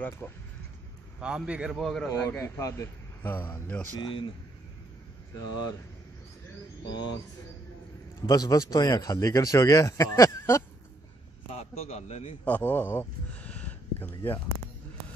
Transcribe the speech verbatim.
रखो काम भी कर बोग रहा है दिखा दे। हाँ लो तीन चार पाँच बस बस तो यहाँ खाली कर हो गया सात तो गल है नहीं। आहो आहो गल गया।